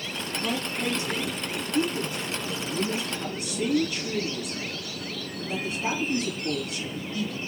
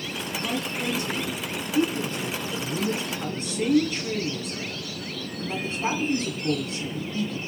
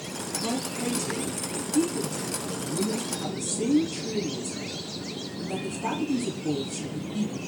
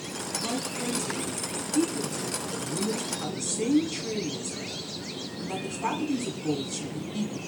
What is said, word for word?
Quite frankly, people we have the same traits, but the faculties of both should be equal.